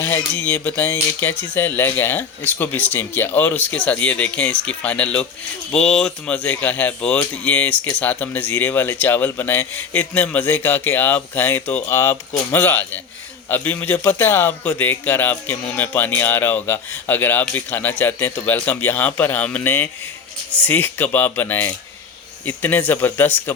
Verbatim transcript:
है जी। ये बताएं ये क्या चीज़ है? लेग है, इसको भी स्टीम किया। और उसके साथ ये देखें इसकी फाइनल लुक बहुत मज़े का है, बहुत। ये इसके साथ हमने ज़ीरे वाले चावल बनाए, इतने मज़े का कि आप खाएं तो आपको मज़ा आ जाए। अभी मुझे पता है आपको देखकर आपके मुंह में पानी आ रहा होगा। अगर आप भी खाना चाहते हैं तो वेलकम। यहाँ पर हमने सीख कबाब बनाए, इतने ज़बरदस्त कबाब